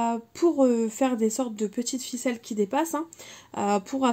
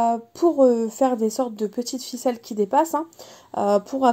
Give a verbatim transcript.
pour euh, faire des sortes de petites ficelles qui dépassent, hein, euh, pour